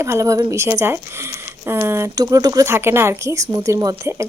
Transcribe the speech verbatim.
ভালোভাবে মিশে যায়, টুকরো টুকরো থাকে না আর কি স্মুদির মধ্যে।